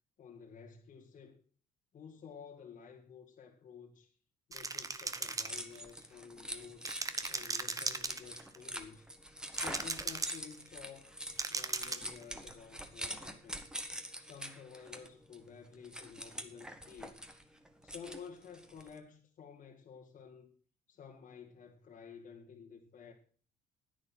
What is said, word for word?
on the rescue ship who saw the lifeboats approach. They took the survivors on board and listened to their stories. The interview stopped when they heard about what happened. Some survivors probably could not even speak. Some must have collapsed from exhaustion. Some might have cried until they fed.